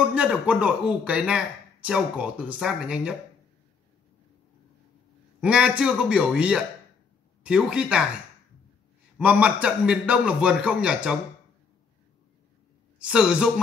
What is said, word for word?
Tốt nhất là quân đội Ukraine treo cổ tự sát là nhanh nhất. Nga chưa có biểu hiện thiếu khí tài, mà mặt trận miền Đông là vườn không nhà trống. Sử dụng